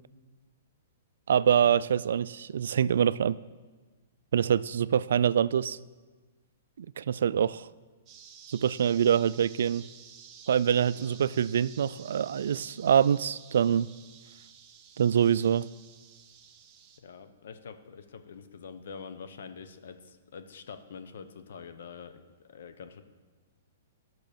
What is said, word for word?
Aber ich weiß auch nicht, es hängt immer davon ab, wenn es halt so super feiner Sand ist, kann es halt auch super schnell wieder halt weggehen. Vor allem, wenn halt super viel Wind noch äh, ist abends, dann, dann sowieso. Ja, ich glaube, ich glaub, insgesamt wäre man wahrscheinlich als, als Stadtmensch heutzutage da äh, ganz schön